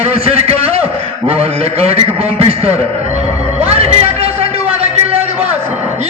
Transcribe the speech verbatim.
సరికల్లా వాళ్ళ కాడికి పంపిస్తారు. వారికి అడ్రస్ అంటూ వాళ్ళ దగ్గర లేదు బాస్.